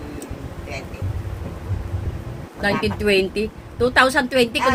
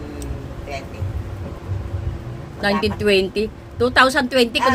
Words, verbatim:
nineteen twenty. two thousand twenty